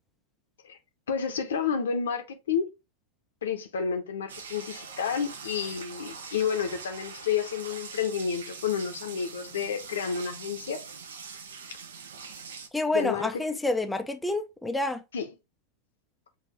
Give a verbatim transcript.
Pues estoy trabajando en marketing, principalmente en marketing digital y, y bueno, yo también estoy haciendo un emprendimiento con unos amigos de creando una agencia Qué de bueno, marketing. agencia de marketing, mirá. Sí,